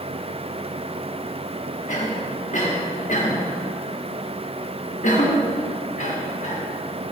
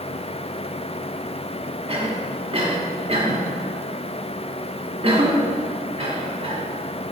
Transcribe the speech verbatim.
(no speech)